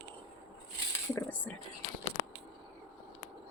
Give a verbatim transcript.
इकडे बस सर.